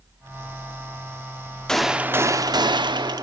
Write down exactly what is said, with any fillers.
(no speech)